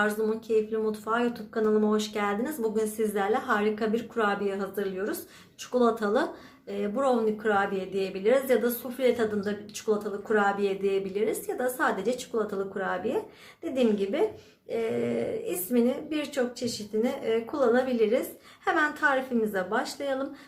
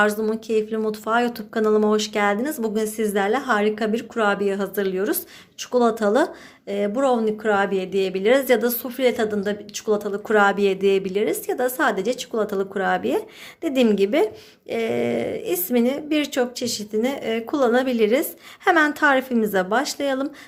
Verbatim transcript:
Arzu'mun Keyifli Mutfağı YouTube kanalıma hoş geldiniz. Bugün sizlerle harika bir kurabiye hazırlıyoruz. Çikolatalı e, brownie kurabiye diyebiliriz ya da sufle tadında çikolatalı kurabiye diyebiliriz ya da sadece çikolatalı kurabiye. Dediğim gibi e, ismini birçok çeşidini e, kullanabiliriz. Hemen tarifimize başlayalım.